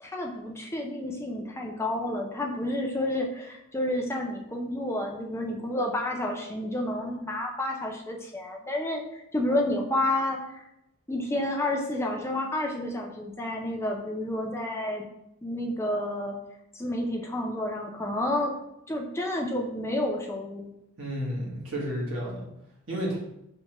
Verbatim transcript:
它的不确定性太高了，它不是说是就是像你工作，就比如你工作八个小时，你就能拿八小时的钱，但是就比如说你花一天二十四小时，花二十个小时在那个，比如说在那个自媒体创作上，可能就真的就没有收入。嗯，确实是这样的，因为